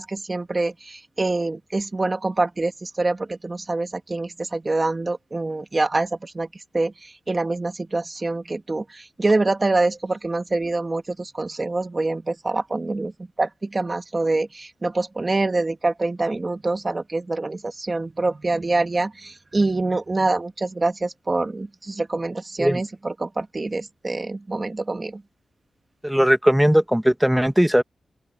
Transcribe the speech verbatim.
que siempre eh, es bueno compartir esta historia porque tú no sabes a quién estés ayudando mm, y a, a esa persona que esté en la misma situación que tú. Yo de verdad te agradezco porque me han servido mucho tus consejos. Voy a empezar a ponerlos en práctica más lo de no posponer, dedicar treinta minutos a lo que es la organización propia diaria. Y no, nada, muchas gracias por tus Sí, recomendaciones y por compartir este momento conmigo. te lo recomiendo completamente y sabes